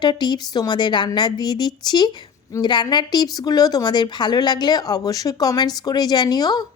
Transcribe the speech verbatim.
একটা টিপস তোমাদের রান্নার দিয়ে দিচ্ছি। রান্নার টিপসগুলো তোমাদের ভালো লাগলে অবশ্যই কমেন্টস করে জানিও।